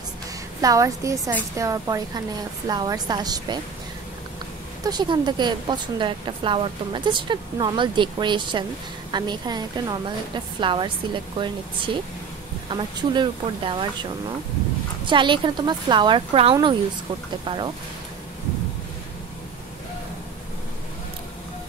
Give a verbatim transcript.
Flowers দিয়ে search দেওয়ার পর এখানে ফ্লাওয়ার্স আসবে, তো সেখান থেকে পছন্দের একটা ফ্লাওয়ার তোমরা জাস্ট একটা নর্মাল ডেকোরেশন, আমি এখানে একটা নর্মাল একটা ফ্লাওয়ার সিলেক্ট করে নিচ্ছি আমার চুলের উপর দেওয়ার জন্য। চাইলে এখানে তোমরা ফ্লাওয়ার ক্রাউনও ইউজ করতে পারো।